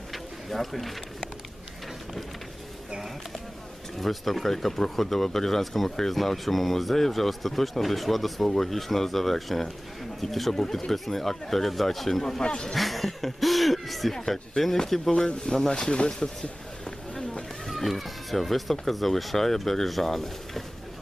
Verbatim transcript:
Дякую. Так. Виставка, яка проходила в Бережанському краєзнавчому музеї, вже остаточно дійшла до свого логічного завершення. Тільки що був підписаний акт передачі всіх картин, які були на нашій виставці. І ця виставка залишає Бережани.